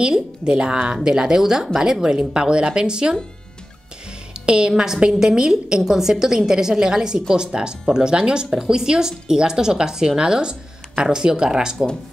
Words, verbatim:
de la, de la deuda, ¿vale? Por el impago de la pensión, eh, más veinte mil en concepto de intereses legales y costas por los daños, perjuicios y gastos ocasionados a Rocío Carrasco.